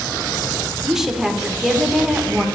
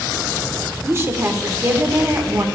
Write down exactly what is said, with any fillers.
You should have your pivot in at one